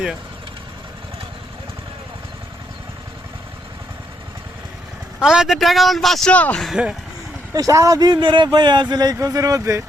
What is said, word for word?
Yeah. আলাদা টাকা পাঁচশো সারাদিন ধরে বই আসলে এই কোচের মধ্যে